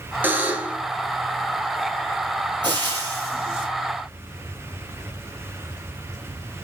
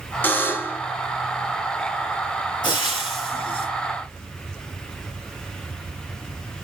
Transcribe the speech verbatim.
(no speech)